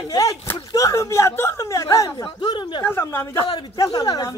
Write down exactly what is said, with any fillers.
এই দু রুমিয়া দু রুমিয়া দু রুমিয়া চলতাম না আমি চলতাম না